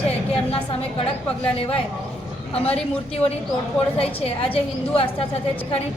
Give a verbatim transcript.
છે કે એમના સામે કડક પગલાં લેવાય. અમારી મૂર્તિઓની તોડફોડ થઈ છે. આજે હિન્દુ આસ્થા સાથે ચખાની